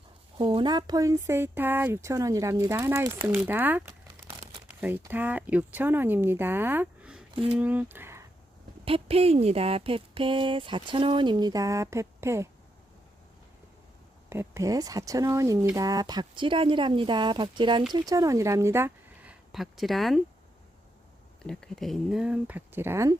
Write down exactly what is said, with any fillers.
호나 포인세이타 육천 원이랍니다. 하나 있습니다. 세이타 육천 원입니다. 음, 페페입니다. 페페 사천 원입니다. 페페. 페페 사천 원입니다. 박지란이랍니다. 박지란 칠천 원이랍니다. 박지란. 이렇게 돼 있는 박지란.